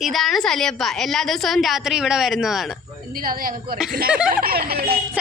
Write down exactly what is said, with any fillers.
ഇതാണ് സലിയപ്പ. എല്ലാ ദിവസവും രാത്രി ഇവിടെ വരുന്നതാണ്.